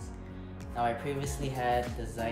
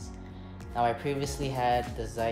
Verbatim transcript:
Now I previously had the Zyte